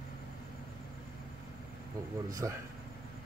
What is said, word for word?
What, what is that?